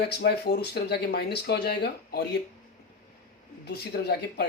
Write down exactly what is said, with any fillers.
x by four उस तरफ जाके माइनस का हो जाएगा और ये दूसरी तरफ जाके